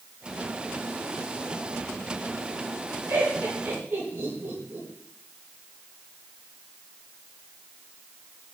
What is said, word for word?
(no speech)